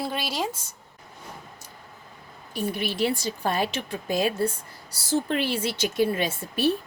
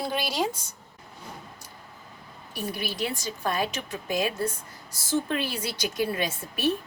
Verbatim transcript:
Ingredients. Ingredients required to prepare this super easy chicken recipe